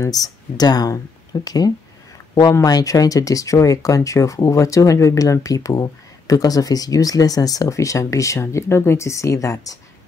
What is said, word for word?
down. Okay, one mind trying to destroy a country of over two hundred million people because of his useless and selfish ambition. You're not going to see that.